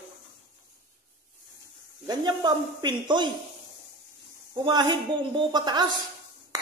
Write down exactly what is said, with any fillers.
ganyan ba ang pintoy? Pumahid buong buo pataas.